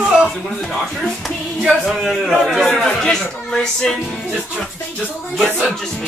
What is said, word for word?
Is it one of the doctors? Just, no, no, no, no, no, no, no, no, no, just listen. Just, just, just listen. Just